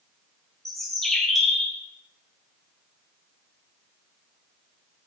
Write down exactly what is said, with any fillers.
(no speech)